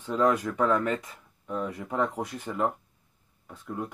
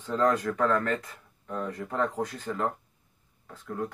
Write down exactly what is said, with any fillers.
Celle-là, je vais pas la mettre, euh, je vais pas l'accrocher celle-là, parce que l'autre